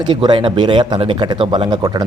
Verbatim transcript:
కి గురైన బీరయ్య తండ్రిని కట్టెతో బలంగా కొట్టడం